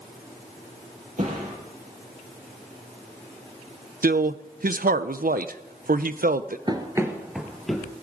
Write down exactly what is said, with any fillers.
Still, his heart was light, for he felt that